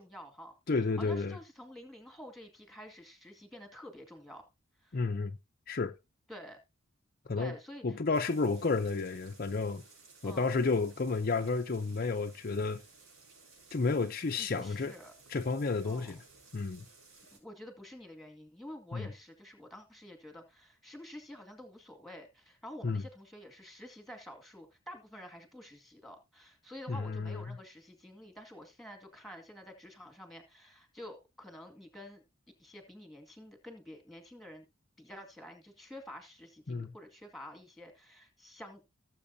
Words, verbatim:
要哈，对对好像是就对对，是从零零后这一批开始，实习变得特别重要。嗯嗯，是。对对，可能所以我不知道是不是我个人的原因，反正我当时嗯，就根本压根儿就没有觉得，就没有去的确想这是，这方面的东西。嗯。嗯我觉得不是你的原因，因为我也嗯是，就是我当时也觉得实不实习好像都无所谓。然后我们那些嗯同学也是实习在少数，大部分人还是不实习的。所以的话，我就没有任何嗯实习经历。但是我现在就看，现在在职场上面，就可能你跟一些比你年轻的、跟你别年轻的人比较起来，你就缺乏实习经历，嗯或者缺乏一些相